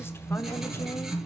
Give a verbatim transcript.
fun in this game.